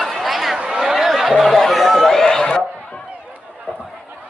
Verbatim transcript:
ได้ค่ะ